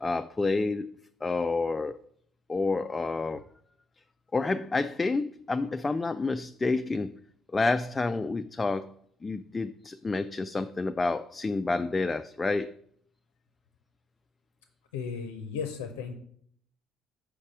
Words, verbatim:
uh, played or or uh, or I, I think um, if I'm not mistaken, last time we talked, you did mention something about Sin Banderas, right? Uh, yes, I think.